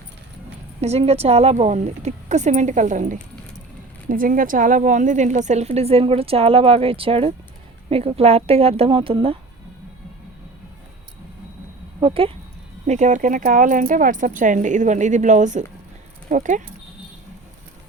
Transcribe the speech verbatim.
నిజంగా చాలా బాగుంది. థిక్ సిమెంట్ కలర్ అండి, నిజంగా చాలా బాగుంది. దీంట్లో సెల్ఫ్ డిజైన్ కూడా చాలా బాగా ఇచ్చాడు. మీకు క్లారిటీగా అర్థమవుతుందా? ఓకే, మీకు ఎవరికైనా కావాలంటే వాట్సాప్ చేయండి. ఇదిగోండి, ఇది బ్లౌజు. ఓకే.